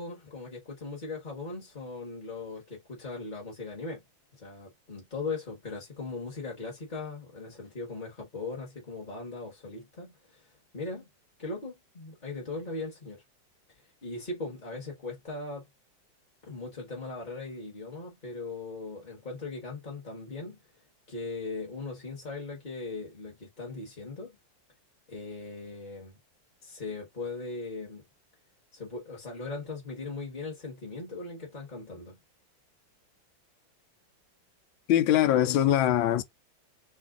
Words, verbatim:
como que escuchan música de Japón son los que escuchan la música de anime. O sea, todo eso, pero así como música clásica, en el sentido como de Japón, así como banda o solista. Mira, qué loco, hay de todo en la vida del señor. Y sí, pues, a veces cuesta mucho el tema de la barrera de idioma, pero encuentro que cantan tan bien que uno sin saber lo que, lo que están diciendo, eh, se puede, se puede, o sea, logran transmitir muy bien el sentimiento con el que están cantando. Sí, claro, eso es la,